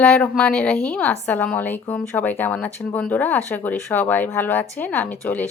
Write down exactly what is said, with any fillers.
বিসমিল্লাহির রহমানির রহিম। আসসালামু আলাইকুম। সবাই কেমন আছেন বন্ধুরা? আশা করি সবাই ভালো আছেন। আমি চলে